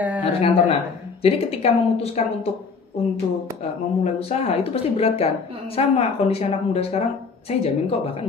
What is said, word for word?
harus ngantor. Nah, jadi ketika memutuskan untuk untuk uh, memulai usaha itu pasti berat kan. Hmm. Sama kondisi anak muda sekarang, saya jamin kok bahkan